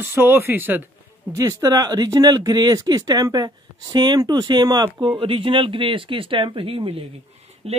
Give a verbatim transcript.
सौ फीसद जिस तरह ओरिजिनल ग्रेस की स्टैंप है, सेम टू सेम आपको ओरिजिनल ग्रेस की स्टैंप ही मिलेगी।